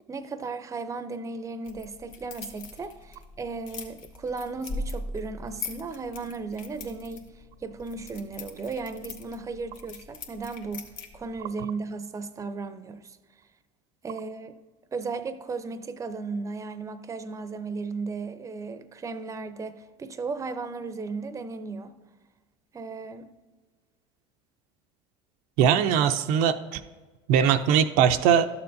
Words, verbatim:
Ne kadar hayvan deneylerini desteklemesek de e, kullandığımız birçok ürün aslında hayvanlar üzerinde deney yapılmış ürünler oluyor. Yani biz buna hayır diyorsak neden bu konu üzerinde hassas davranmıyoruz? Ee, özellikle kozmetik alanında, yani makyaj malzemelerinde, e, kremlerde birçoğu hayvanlar üzerinde deneniyor. Ee, Yani aslında benim aklıma ilk başta